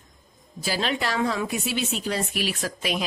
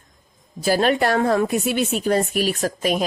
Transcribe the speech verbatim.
General term हम किसी भी सीक्वेंस की लिख सकते हैं।